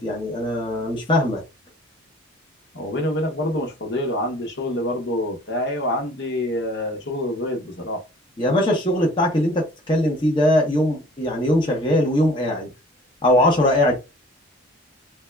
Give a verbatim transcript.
يعني أنا مش فاهمك. هو بيني وبينك برضه مش فاضي له، عندي شغل برضه بتاعي وعندي آه، شغل الغيط بصراحة. يا باشا الشغل بتاعك اللي أنت بتتكلم فيه ده يوم، يعني يوم شغال ويوم قاعد، أو عشرة قاعد.